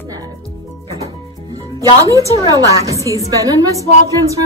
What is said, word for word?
No. Y'all need to relax. He's been in Miss Waldron's room